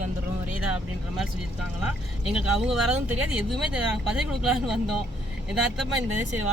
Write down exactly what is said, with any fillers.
வந்துடும் ரேதா அப்படின்ற மாதிரி சொல்லியிருக்காங்களாம். எங்களுக்கு அவங்க வரதும் தெரியாது, எதுவுமே தெரியாது. பதவி கொடுக்கலான்னு வந்தோம். எதார்த்தமாக இந்த சரி